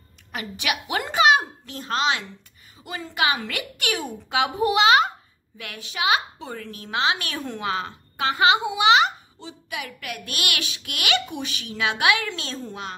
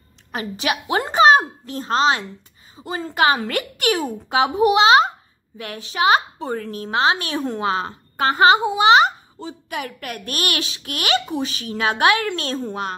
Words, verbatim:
उनका देहांत, उनका मृत्यु कब हुआ? वैशाख पूर्णिमा में हुआ। कहाँ हुआ? उत्तर प्रदेश के कुशीनगर में हुआ।